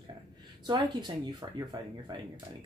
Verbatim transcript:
Okay. So I keep saying you fight, you're fighting, you're fighting, you're fighting.